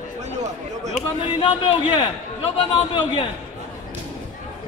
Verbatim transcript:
有本事你拿不要钱，有本事拿不要钱。